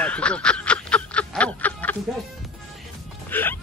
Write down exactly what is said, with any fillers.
Cukup. Ayo, langsung guys.